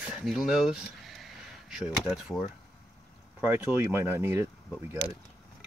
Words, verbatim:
needle nose. Show you what that's for. Pry tool, you might not need it, but we got it.